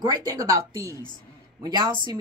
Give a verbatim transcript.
Great thing about these, when y'all see me